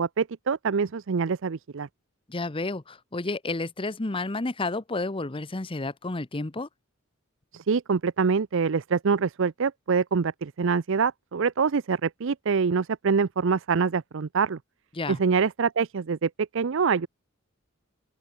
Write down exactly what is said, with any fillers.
o apetito también son señales a vigilar. Ya veo. Oye, ¿el estrés mal manejado puede volverse ansiedad con el tiempo? Sí, completamente. El estrés no resuelto puede convertirse en ansiedad, sobre todo si se repite y no se aprenden formas sanas de afrontarlo. Ya. Enseñar estrategias desde pequeño ayuda.